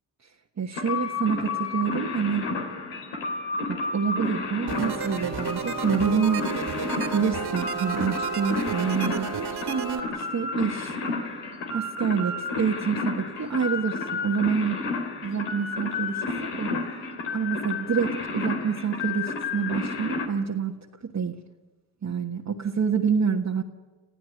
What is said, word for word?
Ya, şöyle sana katılıyorum, hani, bak olabilir bu, nasıl olabilir? Şimdi bunu bilirsin, hani, ilişkiler anlamında. Sonra, işte, iş, askerlik, eğitim sebebiyle ayrılırsın. O zaman, hani, uzak mesafe ilişkisi olur. Ama mesela direkt uzak mesafe ilişkisine başlamak bence mantıklı değil. Yani o kızı da bilmiyorum daha